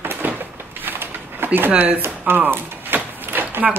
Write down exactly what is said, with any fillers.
because um, I'm not